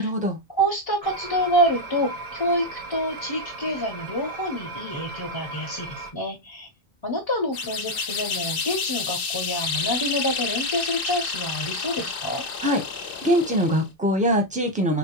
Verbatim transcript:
なるほど。こうした活動があると、教育と地域経済の両方にいい影響が出やすいですね。あなたのプロジェクトでも現地の学校や学びの場と連携するチャンスはありそうですか？はい。現地の学校や地域の